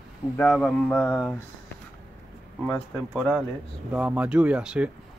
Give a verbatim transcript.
daban más, más temporales. Daban más lluvia, sí.